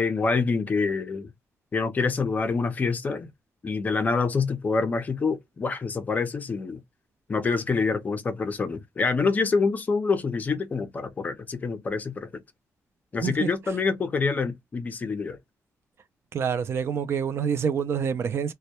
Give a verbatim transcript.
tengo a alguien que, que no quiere saludar en una fiesta y de la nada usas tu poder mágico, ¡guau! Desapareces y no tienes que lidiar con esta persona. Eh, al menos diez segundos son lo suficiente como para correr, así que me parece perfecto. Así que yo también escogería la invisibilidad. Claro, sería como que unos diez segundos de emergencia